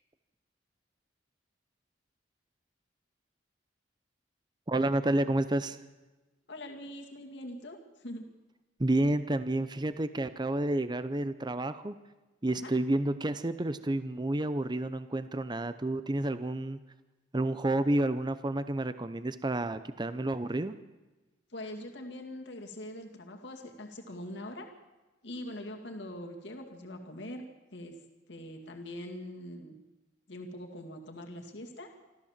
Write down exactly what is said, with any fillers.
Hola Natalia, ¿cómo estás? Hola Luis, muy bien. ¿Y tú? Bien, también fíjate que acabo de llegar del trabajo y Ajá. estoy viendo qué hacer, pero estoy muy aburrido, no encuentro nada. ¿Tú tienes algún, algún hobby o alguna forma que me recomiendes para quitarme lo aburrido? Pues yo también regresé del trabajo hace, hace como una hora. Y bueno, yo cuando llego, pues llego a comer. Este, también llego un poco como a tomar la siesta.